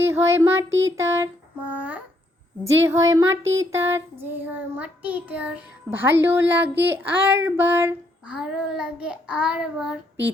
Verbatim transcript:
যে হয় মাটি তার মা যে হয় মাটি তার যে হয় মাটি তার ভালো লাগে আর বার ভালো লাগে আর বার